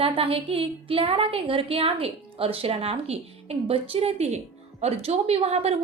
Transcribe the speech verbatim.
बताता है कि क्लारा के घर के आगे अर्शला नाम की एक बच्ची रहती है और जो भी वहां पर